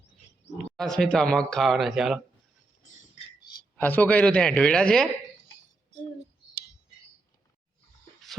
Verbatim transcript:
અસ્મિતા મગ ખાવાના છે. હાલો આ શું કર્યું ત્યાં ઢોળ્યા છે?